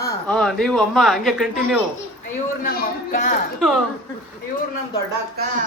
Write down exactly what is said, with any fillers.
ನೀವು ಅಮ್ಮ ಹಂಗೆ ಕಂಟಿನ್ಯೂ. ಇವ್ರು ನಮ್ಮ ಅಕ್ಕ, ಇವ್ರು ನಮ್ಮ ದೊಡ್ಡ ಅಕ್ಕ.